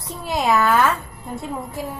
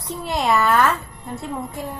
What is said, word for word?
ya, nanti mungkin